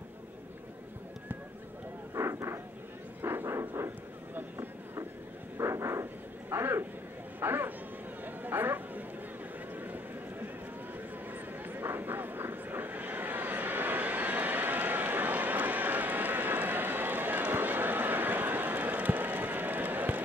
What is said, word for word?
Halo, halo, halo.